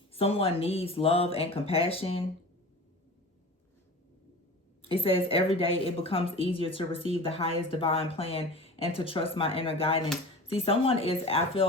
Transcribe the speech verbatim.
someone needs love and compassion. It says, every day it becomes easier to receive the highest divine plan and to trust my inner guidance. See, someone is, I feel